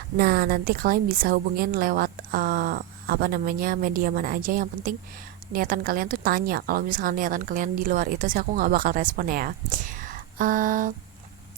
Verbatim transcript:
Nah, nanti kalian bisa hubungin lewat uh, apa namanya media mana aja, yang penting niatan kalian tuh tanya. Kalau misalkan niatan kalian di luar itu sih aku nggak bakal respon ya. Uh,